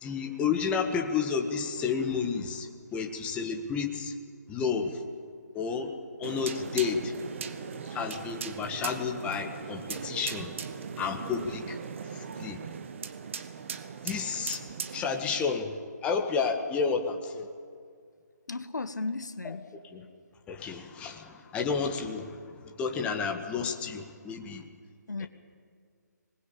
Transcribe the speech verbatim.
The original purpose of these ceremonies were to celebrate love or honour the dead has been overshadowed by competition and public display. This tradition, I hope you are hearing what I'm saying. Of course, I'm listening. Okay. Okay. I don't want to be talking and I've lost you. Maybe